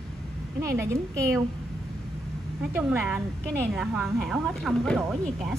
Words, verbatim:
Cái này là dính keo. Nói chung là cái này là hoàn hảo hết, không có lỗi gì cả.